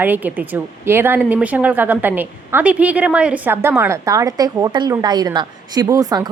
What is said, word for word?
താഴേക്കെത്തിച്ചു. ഏതാനും നിമിഷങ്ങൾക്കകം തന്നെ അതിഭീകരമായൊരു ശബ്ദമാണ് താഴത്തെ ഹോട്ടലിലുണ്ടായിരുന്ന ഷിബു സംഘം